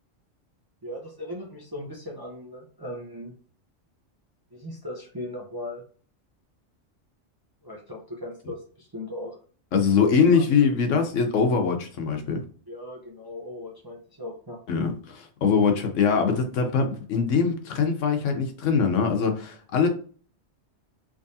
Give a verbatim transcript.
Ja, das erinnert mich so ein bisschen an, ähm, wie hieß das Spiel nochmal? Aber ich glaube, du kennst das bestimmt auch. Also so ähnlich wie, wie das, jetzt Overwatch zum Beispiel. Ja, genau, Overwatch meinte ich auch, ja. Ja, Overwatch, ja, aber das, da, in dem Trend war ich halt nicht drin, ne? Also alle